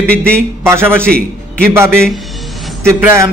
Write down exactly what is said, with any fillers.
বৃদ্ধি পাশাপাশি কিভাবে প্রায়